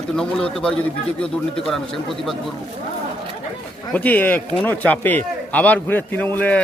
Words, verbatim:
তৃণমূলে হতে পারে, যদি বিজেপিও দুর্নীতি করে আমি সেম প্রতিবাদ করবো। বলছি কোনো চাপে আবার ঘুরে তৃণমূলে